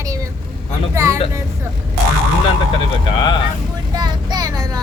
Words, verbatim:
ಗುಂಡ ಅಂತ ಕರಿಬೇಕಾ?